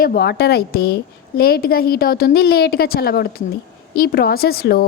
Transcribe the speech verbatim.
Water అయితే లేట్గా heat అవుతుంది, లేట్గా చల్లబడుతుంది. ఈ ప్రాసెస్లో